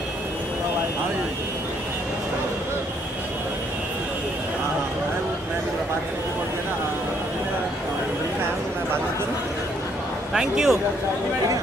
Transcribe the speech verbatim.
Thank you.